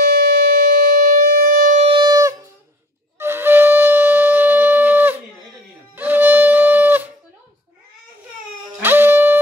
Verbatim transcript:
(no speech)